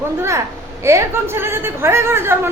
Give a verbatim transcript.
বন্ধুরা, এরকম ছেলে যদি ঘরে ঘরে জন্ম